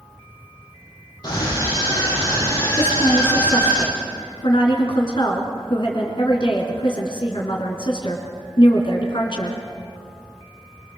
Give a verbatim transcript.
This plan was successful, for not even Clotel, who had been every day at the prison to see her mother and sister, knew of their departure.